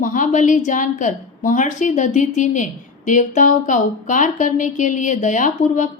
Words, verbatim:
महाबली जानकर महर्षि दधीचि ने देवताओं का उपकार करने के लिए दयापूर्वक